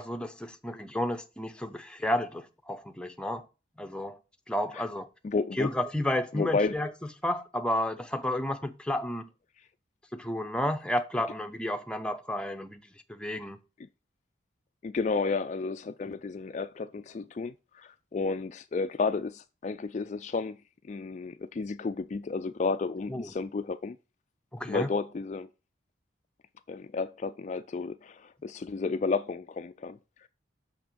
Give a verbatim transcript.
so, dass das eine Region ist, die nicht so gefährdet ist, hoffentlich, ne? Also, ich glaube, also wo, Geografie war jetzt nie wobei, mein stärkstes Fach, aber das hat doch irgendwas mit Platten zu tun, ne? Erdplatten und wie die aufeinander prallen und wie die sich bewegen. Genau, ja, also das hat ja mit diesen Erdplatten zu tun. Und äh, gerade ist, eigentlich ist es schon ein Risikogebiet, also gerade um oh. Istanbul herum, okay. weil dort diese ähm, Erdplatten halt so, es zu dieser Überlappung kommen kann.